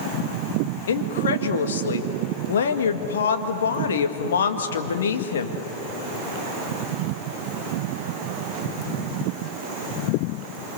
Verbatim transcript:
Incredulously, Lanyard pawed the body of the monster beneath him.